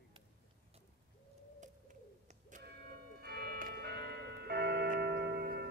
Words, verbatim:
(no speech)